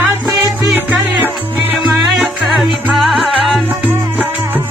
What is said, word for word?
(no speech)